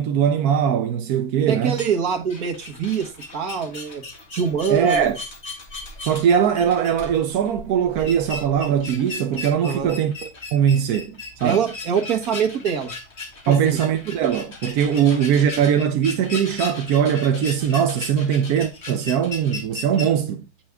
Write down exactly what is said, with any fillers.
do animal e não sei o quê. Tem, né? Aquele lado médico vista e tal, né? De humano. É. Só que ela, ela, ela, eu só não colocaria essa palavra ativista porque ela não ah. fica tentando convencer. Sabe? Ela, é o pensamento dela. É o pensamento dela. Porque o, o vegetariano ativista é aquele chato que olha pra ti assim, nossa, você não tem pena, você é um, você é um monstro.